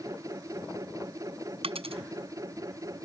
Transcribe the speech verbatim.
(no speech)